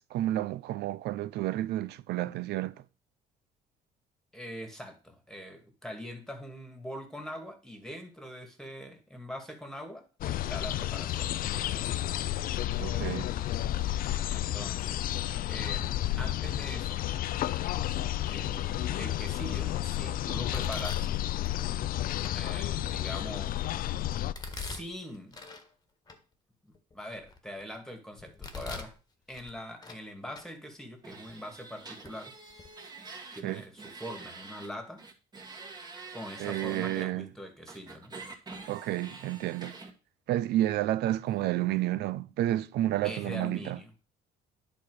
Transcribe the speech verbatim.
Como, la, mo- como cuando tú derrites el chocolate, ¿cierto? Eh, exacto. Eh, calientas un bol con agua y dentro de ese envase con agua está la preparación. Qué Ok, nuevo, demasiado. Entonces, eh, antes de eso, el, el quesillo, si tú lo preparas, eh, digamos, sin... A ver, te adelanto el concepto. Tú agarras en, la, en el envase del quesillo, que es un envase particular, sí. tiene su forma, es una lata con esa forma que has Eh, visto de quesillo, ¿no? ok, entiendo. Pues, y esa lata es como de aluminio, ¿no? Pues es como una lata Es de normalita. aluminio.